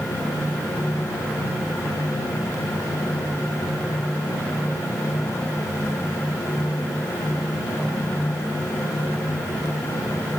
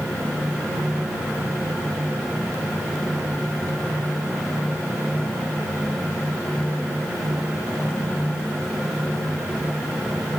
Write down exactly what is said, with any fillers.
(no speech)